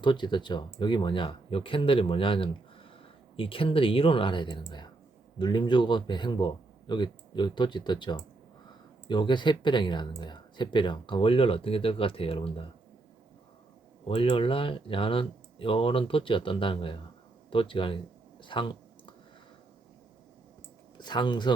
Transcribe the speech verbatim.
덧지 떴죠. 여기 뭐냐, 이 캔들이 뭐냐는 이 캔들의 이론을 알아야 되는 거야. 눌림 주고 행보, 여기 여기 덧지 떴죠. 요게 샛별형이라는 거야. 샛별형. 그럼 월요일 어떤 게 뜰 것 같아요, 여러분들? 월요일 날 야는 요런 덧지가 뜬다는 거예요. 덧지가 아닌 상 상승